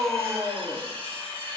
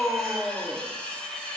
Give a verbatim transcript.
(no speech)